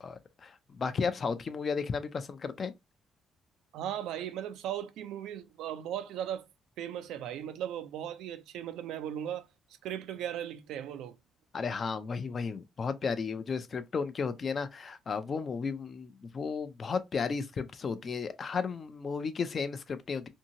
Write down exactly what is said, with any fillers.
और बाकी आप साउथ की मूवियाँ देखना भी पसंद करते हैं? हाँ भाई, मतलब साउथ की मूवीज बहुत ही ज्यादा फेमस है भाई, मतलब बहुत ही अच्छे, मतलब मैं बोलूंगा स्क्रिप्ट वगैरह लिखते हैं वो लोग। अरे हाँ, वही वही बहुत प्यारी वो जो स्क्रिप्ट उनकी होती है ना। अ, वो मूवी वो बहुत प्यारी स्क्रिप्ट्स होती हैं, हर मूवी की सेम स्क्रिप्ट नहीं होती।